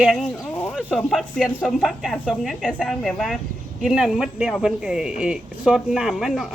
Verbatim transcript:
แกงโอ้สมพักเสียนสมพักกาดสมยังแกสร้างแบบว่ากินนั่นมดเดียวเพิ่นก็สดน้ำมันเนาะ